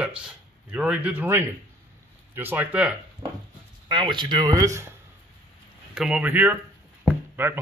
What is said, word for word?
steps. You already did the ringing, just like that. Now what you do is come over here, back behind